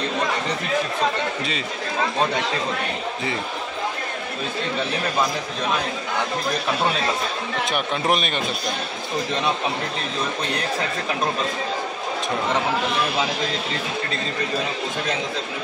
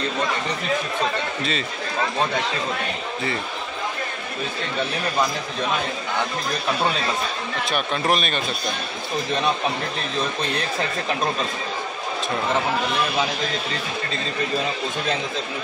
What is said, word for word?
ये बहुत aggressive ships होते हैं जी, और बहुत एक्टिव होते हैं जी, तो इसके गले में बांधने से जो है ना आदमी जो है कंट्रोल नहीं कर सकता। अच्छा, कंट्रोल नहीं कर सकता है तो जो है ना कम्प्लीटली जो है कोई एक साइड से कंट्रोल कर सकता है। अच्छा, अगर अपन गले में बांधे तो ये थ्री सिक्सटी डिग्री पे जो है ना कोई से भी एंगल से अपने